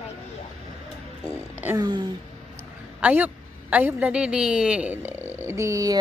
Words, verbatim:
idea. Um, I hope I hope that the the